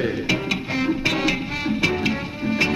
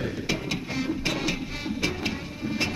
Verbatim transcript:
Hey.